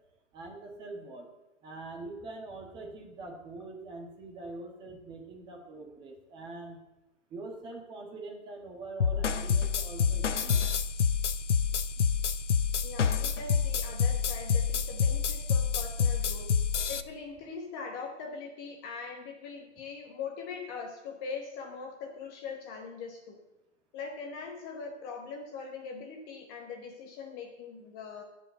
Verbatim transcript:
and the self-worth. And you can also achieve the goals and see the yourself making the progress, and your self-confidence and overall happiness also increase. Yeah, we can see other side that is the benefits of personal growth. It will increase the adaptability and it will give motivate us to face some of the crucial challenges too. Like enhance our problem solving ability and the decision making uh,